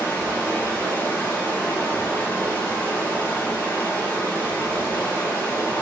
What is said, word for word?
(no speech)